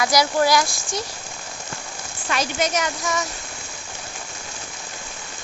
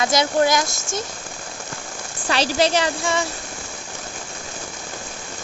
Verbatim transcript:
বাজার করে আসছি। সাইড ব্যাগে আধা